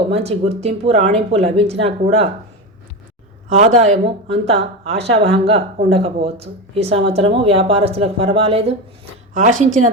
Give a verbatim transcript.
మంచి గుర్తింపు రాణింపు లభించినా కూడా ఆదాయము అంత ఆశావహంగా ఉండకపోవచ్చు. ఈ సంవత్సరము వ్యాపారస్తులకు పర్వాలేదు. ఆశించిన